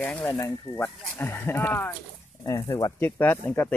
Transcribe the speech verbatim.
Gán lên ăn thu hoạch. Rồi. Thu hoạch trước Tết nên có tiền.